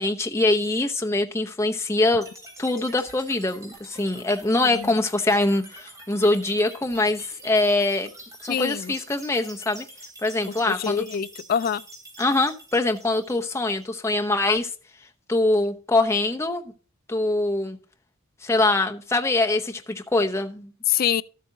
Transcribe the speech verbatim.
E aí isso meio que influencia tudo da sua vida. Assim, é, não é como se fosse ah, um, um zodíaco, mas é, são Sim. coisas físicas mesmo, sabe? Por exemplo, ah, quando... Aham. Uhum. Por exemplo, quando tu sonha, tu sonha mais tu correndo, tu... Sei lá, sabe esse tipo de coisa? Sim.